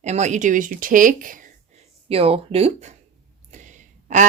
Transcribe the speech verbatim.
And what you do is you take your loop